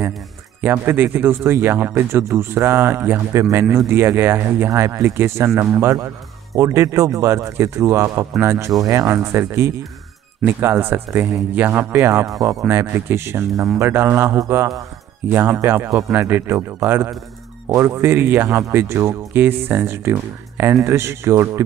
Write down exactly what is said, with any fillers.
हैं। यहाँ पे देखिए दोस्तों, यहाँ पे जो दूसरा यहाँ पे मेन्यू दिया गया है, यहाँ एप्लीकेशन नंबर और डेट ऑफ बर्थ के थ्रू आप अपना जो है आंसर की निकाल सकते हैं। यहाँ पे आपको अपना एप्लीकेशन नंबर डालना होगा, यहाँ पे आपको अपना डेट ऑफ बर्थ और फिर यहाँ पे जो केस सेंसिटिव एंटर सिक्योरिटी